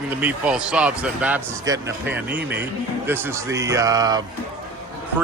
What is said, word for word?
The meatball subs that Babs is getting a panini. This is the uh,